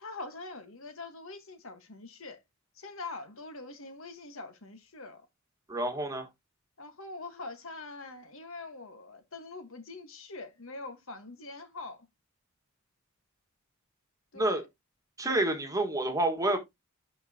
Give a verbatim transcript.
它好像有一个叫做微信小程序，现在好像都流行微信小程序了。然后呢？然后我好像因为我登录不进去，没有房间号。那这个你问我的话，我也